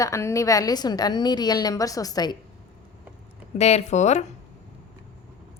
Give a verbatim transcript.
అన్ని వాల్యూస్ ఉంటాయి, అన్ని రియల్ నెంబర్స్ వస్తాయి. There four